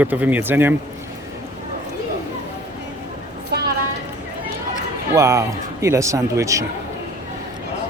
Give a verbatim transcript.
gotowym jedzeniem. Wow, ile sandwiczy.